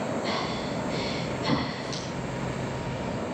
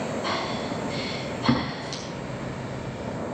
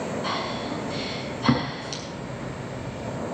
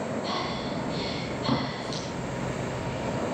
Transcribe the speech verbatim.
(no speech)